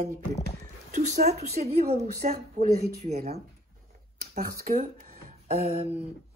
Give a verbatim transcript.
Ni plus. Tout ça, tous ces livres vous servent pour les rituels. Hein, parce que euh,